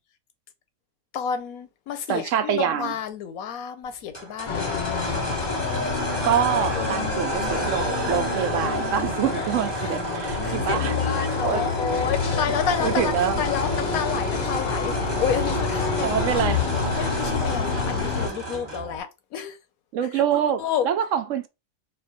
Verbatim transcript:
ตอนมาเสีสัญชายที่โรงพยาตญาณบาลหรือว่ามาเสียที่บ้านคะก็ตามสูตรก็คือโรงโรงพยาบาลตามสูตรก็มาเสียที่บ้านเสียที่บ้านโอ้โอ้ยยตายแล้วตายแล้พูวดตายแล้วถึงแล้วตายแล้วน้ำตาไหลน้ำตาไหลโอ้ยอันนี้คือท่าแมวแต่ว่าไม่เป็นไรไม่ไม่ใช่แมวนะอันนี้คือลูกๆเราแหละลูกๆลูกแล้วก็ของคุณ